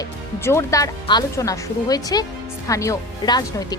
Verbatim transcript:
জোরদার আলোচনা শুরু হয়েছে স্থানীয় রাজনৈতিক